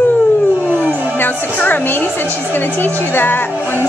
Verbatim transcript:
Now Sakura, Mamie said she's going to teach you that when